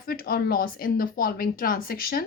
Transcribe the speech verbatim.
profit or loss in the following transaction.